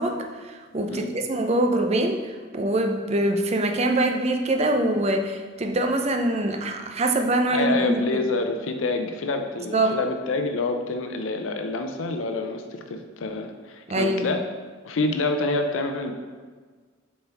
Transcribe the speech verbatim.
وبتتقسموا جوه جروبين وفي مكان بقى كبير كده، وتبدأوا مثلا حسب بقى نوع ايوه ايوه، الموضوع. بليزر في تاج، في لعبة في بالظبط. لعبة تاج اللي هو بتعمل اللي- اللي- اللمسة، اللي هو لو لمست الكت- الكلمة ايوه. بتتلعب. وفي لعبة تانية بتعمل